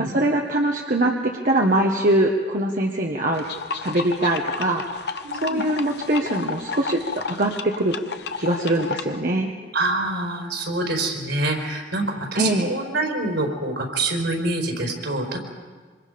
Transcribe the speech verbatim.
それが楽しくなってきたら、毎週この先生に会う、喋りたいとか、そういうモチベーションも少しずつ上がってくる気がするんですよね。ああ、そうですね。なんか私もオンええ。ラインのこう学習のイメージですと、た